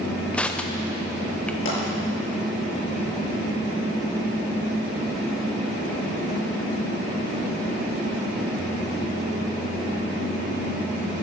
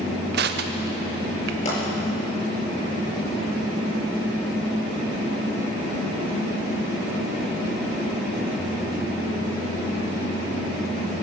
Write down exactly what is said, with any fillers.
(no speech)